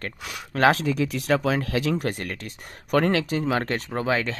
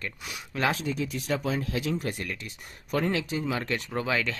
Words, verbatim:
Last देखिए तीसरा point, hedging facilities. Foreign exchange markets provide